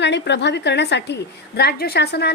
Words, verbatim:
आणि प्रभावी करण्यासाठी राज्य शासनाने